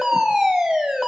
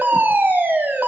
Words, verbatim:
(no speech)